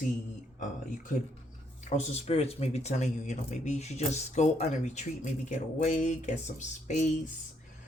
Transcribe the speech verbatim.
see, uh, you could also, spirits may be telling you, you know, maybe you should just go on a retreat, maybe get away, get some space.